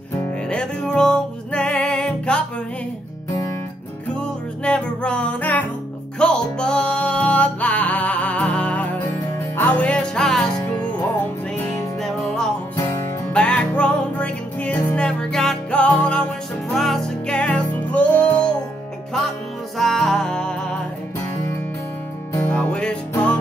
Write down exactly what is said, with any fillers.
and every road was named Copperhead. The coolers never run out of cold Bud Light. I wish high school home teams never lost, back road drinking kids never got caught. I wish the price of gas was low and cotton was high. I wish